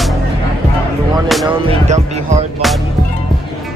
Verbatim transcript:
The one and only Dumpy Hard Body.